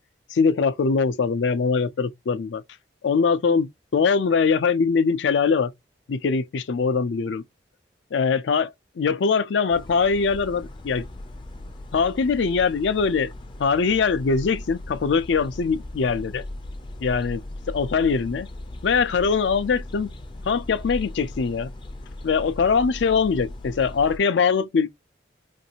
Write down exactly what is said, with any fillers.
Side taraflarında olması lazım veya Manavgat taraflarında. Ondan sonra doğal mı veya yapay bilmediğim şelale var. Bir kere gitmiştim, oradan biliyorum. Ee, ta, yapılar falan var, tarihi yerler var. Ya, tatilderin yerleri ya böyle tarihi yerleri gezeceksin, Kapadokya yapısı yerleri. Yani otel yerine. Veya karavanı alacaksın, kamp yapmaya gideceksin ya. Ve o karavanda şey olmayacak. Mesela arkaya bağlı bir